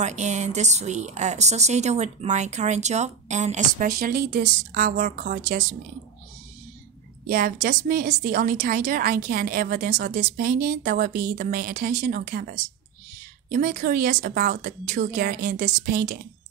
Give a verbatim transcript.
in this week uh, associated with my current job, and especially this hour called Jasmine. Yeah, Jasmine is the only title I can evidence of this painting that will be the main attention on canvas. You may be curious about the two girls in this painting.